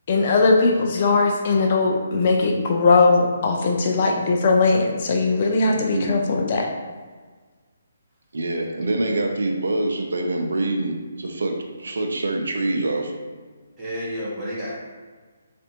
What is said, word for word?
in other people's yards, and it'll make it grow off into like different land. So you really have to be careful with that. Yeah, and then they got these bugs that they've been breeding to fuck fuck certain trees off. Hell yeah, but they got